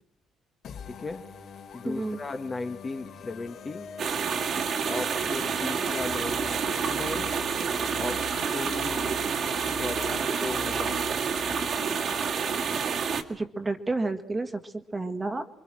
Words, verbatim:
ठीक है। दूसरा नाइनटीन सेवेंटी, ऑप्शन तीसरा नाइनटीन, रिप्रोडक्टिव हेल्थ के लिए सबसे पहला